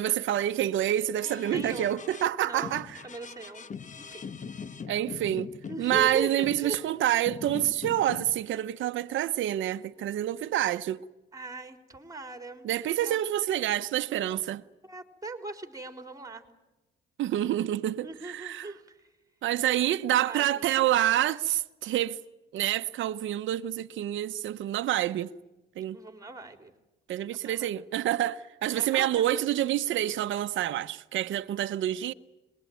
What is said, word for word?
Você fala aí que é inglês, você deve saber melhor que eu. Não, também não sei não. Enfim. Mas lembrei de te contar, eu tô ansiosa, assim, quero ver o que ela vai trazer, né? Tem que trazer novidade. Ai, tomara. De repente as demos fossem legais, tô na esperança. É, eu gosto de demos, vamos lá. Mas aí dá pra até lá, né, ficar ouvindo as musiquinhas, sentando na vibe. Tem... Vamos na vibe. Até dia vinte e três aí. Acho que vai ser meia-noite do dia vinte e três que ela vai lançar, eu acho. Que é que acontece há dois dias.